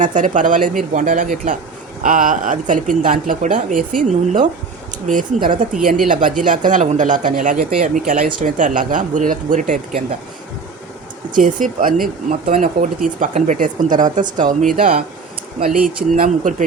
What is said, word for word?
సరే పర్వాలేదు, మీరు బొండాలాగా ఇట్లా అది కలిపిన దాంట్లో కూడా వేసి నూనెలో వేసిన తర్వాత తీయండి. ఇలా బజ్జీలాగా అలా ఉండలా, కానీ ఎలాగైతే మీకు ఎలా ఇష్టమైతే అలాగా బూరి బూరి టైప్ కింద చేసి అన్నీ మొత్తం అన్నీ ఒక్కొక్కటి తీసి పక్కన పెట్టేసుకున్న తర్వాత స్టవ్ మీద మళ్ళీ చిన్న ముక్కలు